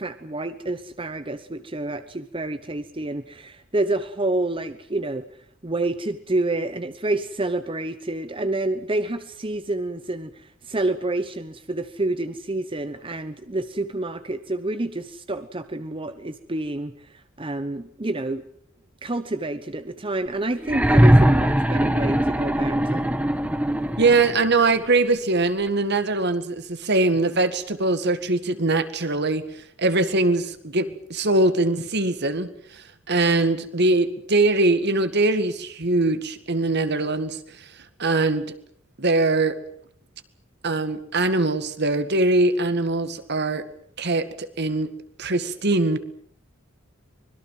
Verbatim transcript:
fat white asparagus, which are actually very tasty. And there's a whole, like, you know, way to do it, and it's very celebrated. And then they have seasons and celebrations for the food in season, and the supermarkets are really just stocked up in what is being, um, you know, cultivated at the time. And I think that is a much better way to go about it. Yeah, I know, I agree with you. And in the Netherlands, it's the same. The vegetables are treated naturally. Everything's get sold in season. And the dairy, you know, dairy is huge in the Netherlands, and their um, animals, their dairy animals are kept in pristine